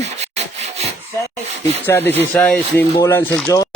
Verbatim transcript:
Pitsa, dieciséis, limbulan sa Diyos.